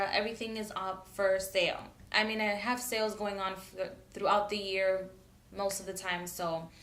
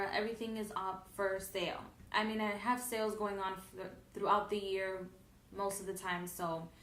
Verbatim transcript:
Everything is up for sale. I mean, I have sales going on f- throughout the year most of the time, so